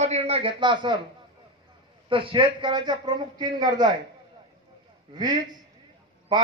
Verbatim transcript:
निर्णय घेतला असेल तर शेतकऱ्याच्या प्रमुख तीन गरजा आहेत: वीज,